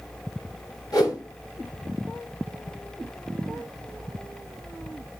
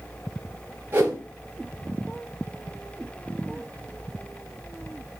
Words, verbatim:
(no speech)